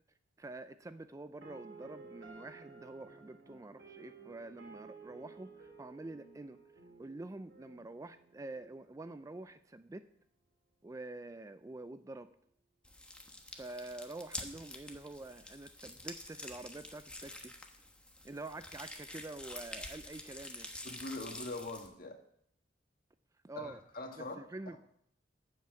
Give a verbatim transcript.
فاتثبت وهو بره واتضرب من واحد هو وحبيبته معرفش ايه. فلما روحوا هو عمال يلقنه قول لهم لما روحت آه وانا مروح اتثبت واتضربت. فروح قال لهم ايه اللي هو انا اتثبت في العربيه بتاعت التاكسي اللي هو عكه عكه كده وقال اي كلام يعني. الدنيا باظت يعني. اه انا اتفرجت